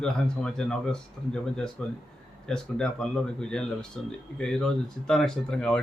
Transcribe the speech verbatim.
గ్రహానికి సంబంధించిన నవగ్రహ స్తోత్రం జపం చేసుకొని చేసుకుంటే ఆ పనిలో మీకు విజయం లభిస్తుంది. ఇక ఈరోజు చిత్తా నక్షత్రం కాబట్టి